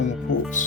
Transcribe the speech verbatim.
reports.